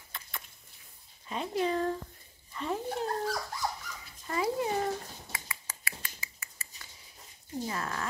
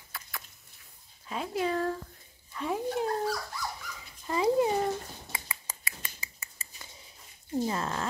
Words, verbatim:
Halo, halo, halo. Nah.